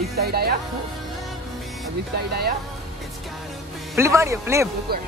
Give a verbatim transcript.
Bisa hidayah? Bisa hidayah? Flip aja, flip.